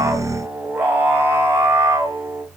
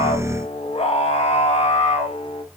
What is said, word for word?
(no speech)